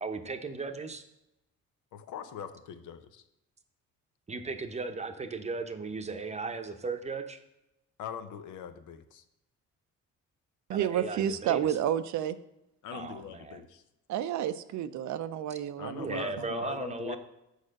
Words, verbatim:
Are we picking judges? Of course we have to pick judges. You pick a judge, I pick a judge, and we use an A I as a third judge? I don't do A I debates. He refused that with O J. I don't oh, do debates. A I is good though. I don't know why you. I don't know, yeah, bro. I don't know why.